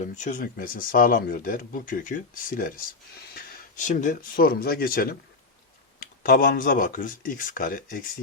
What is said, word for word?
çözüm hükmesini sağlamıyor der. Bu kökü sileriz. Şimdi sorumuza geçelim. Tabanımıza bakıyoruz. X kare eksi